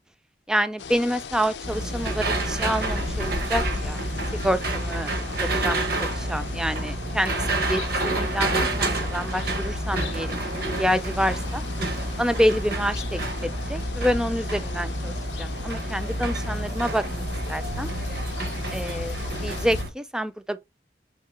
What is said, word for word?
Yani, beni mesela o çalışan olarak işe almamış olacak ya, sigortamı yatıracağım çalışan, yani, kendisini diyetisyen ilan etmezse, ben başvurursam diyelim ki ihtiyacı varsa bana belli bir maaş teklif edecek ve ben onun üzerinden çalışacağım ama kendi danışanlarıma bakmak istersem, eee, diyecek ki sen burada